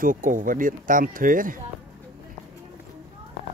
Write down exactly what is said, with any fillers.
chùa cổ và điện Tam Thế này.